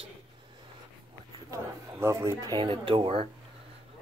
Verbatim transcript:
Lovely painted door.